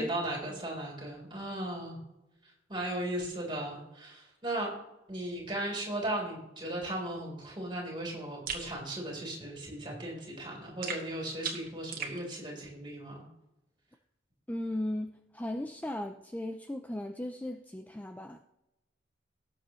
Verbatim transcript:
到哪个算哪个啊，蛮有意思的。那你刚才说到你觉得他们很酷，那你为什么不尝试的去学习一下电吉他呢？或者你有学习过什么乐器的经历吗？嗯，很少接触，可能就是吉他吧。